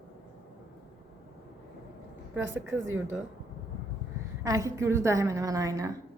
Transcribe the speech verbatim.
Burası kız yurdu. Erkek yurdu da hemen hemen aynı.